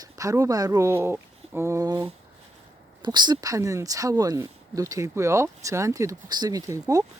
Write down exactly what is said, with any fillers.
바로바로 어, 복습하는 차원도 되고요. 저한테도 복습이 되고